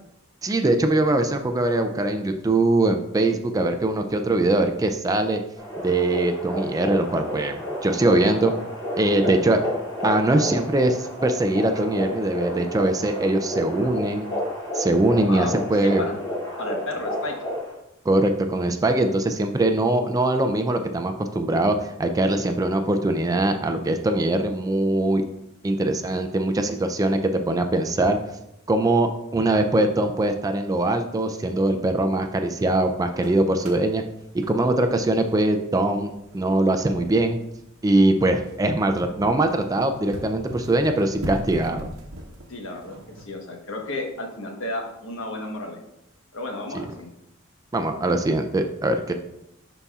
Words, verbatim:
Sí, de hecho yo a veces me pongo a, ver, a buscar en YouTube, en Facebook, a ver qué uno que otro video, a ver qué sale de Tom y Jerry, lo cual pues yo sigo viendo. Eh, de hecho, ah, no siempre es perseguir a Tom y Jerry, de, de hecho a veces ellos se unen, se unen y hacen pues... Con el perro Spike. Correcto, con Spike, entonces siempre no, no es lo mismo a lo que estamos acostumbrados, hay que darle siempre una oportunidad a lo que es Tom y Jerry, muy interesante, muchas situaciones que te pone a pensar. Cómo una vez puede, Tom puede estar en lo alto, siendo el perro más acariciado, más querido por su dueña, y como en otras ocasiones pues Tom no lo hace muy bien, y pues es maltratado, no maltratado directamente por su dueña, pero sí castigado. Sí, la verdad es que sí, o sea, creo que al final te da una buena moraleja. Pero bueno, vamos sí. a la siguiente. Vamos a la siguiente, a ver qué.